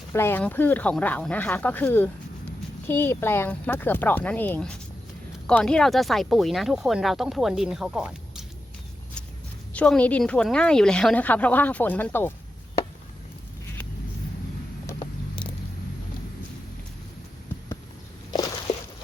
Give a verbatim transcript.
แปลงพืชของเรานะคะก็คือที่แปลงมะเขือเปราะนั่นเองก่อนที่เราจะใส่ปุ๋ยนะทุกคนเราต้องพรวนดินเขาก่อนช่วงนี้ดินพรวนง่ายอยู่แล้วนะคะเพราะว่าฝนมันตก